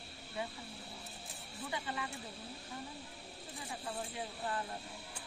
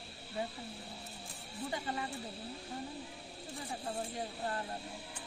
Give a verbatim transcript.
दू टका ला के देबो खाना दू टका बढ़िया आला